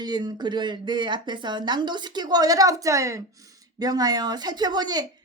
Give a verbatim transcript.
올린 글을 내 앞에서 낭독시키고 열아홉 절 명하여 살펴보니